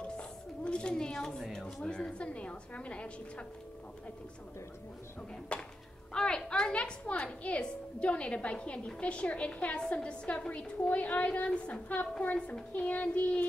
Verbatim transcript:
lose the nails. nails losing some nails. Here, I'm going to actually tuck, well, I think some of them are okay. All right, our next one is donated by Candy Fisher. It has some Discovery toy items, some popcorn, some candy.